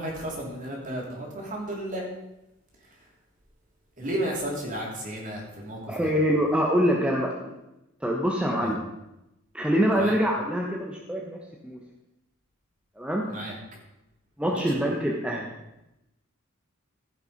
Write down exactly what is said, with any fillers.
اتخصم مننا ثلاث نقط والحمد لله. ليه ما يحصلش العكس هنا في الموقف ده؟ حلو، اقول لك انا بقى. طيب بص يا معلم، خلينا بقى تمام نرجع قبلها كده بشويه في نفس الموسم. تمام؟ معاك. ماتش البنك الاهلي